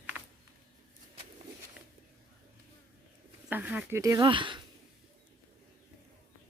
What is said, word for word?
ต่างหากอยู่ดีป่ะ